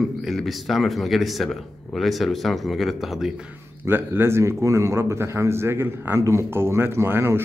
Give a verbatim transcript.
اللي بيستعمل في مجال السباق وليس اللي بيستعمل في مجال التحضير. لا، لازم يكون المربى بتاع الحمام الزاجل عنده مقومات معينة